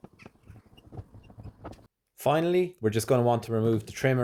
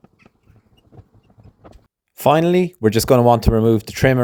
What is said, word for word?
Finally, we're just going to want to remove the trim